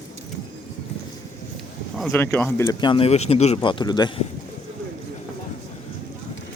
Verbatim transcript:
А з ринку біля П'яної Вишні дуже багато людей.